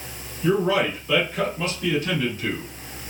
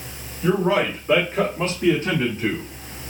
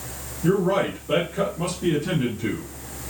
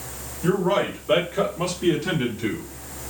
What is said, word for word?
You're right, that cut must be attended to.